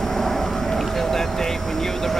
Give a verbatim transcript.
Until that day when you, the